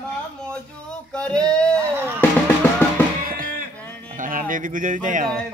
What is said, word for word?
મોજું કરે.